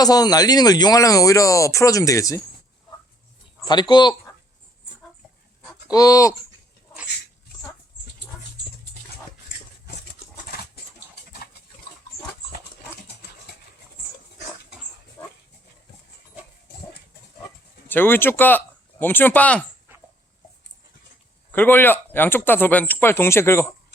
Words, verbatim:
선 날리는 걸 이용하려면 오히려 풀어주면 되겠지. 다리 꾹! 꾹! 제고기 쭉 가. 멈추면 빵! 긁어 올려. 양쪽 다, 양쪽 발 동시에 긁어.